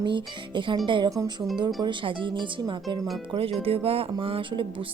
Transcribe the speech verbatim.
আমি এখানটা এরকম সুন্দর করে সাজিয়ে নিয়েছি মাপের মাপ করে, যদিও বা মা আসলে বুঝতে